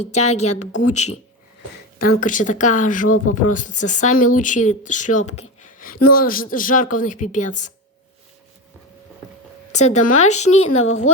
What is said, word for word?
тяги от Гуччи. Там, короче, така жопа просто. Це самі лучші шльопки. Ну, жарко в них піпець. Це домашні, новогодні.